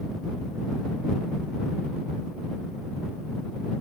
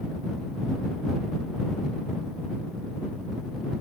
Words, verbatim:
(no speech)